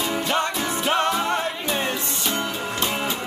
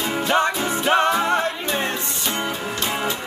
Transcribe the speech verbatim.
darkness, darkness.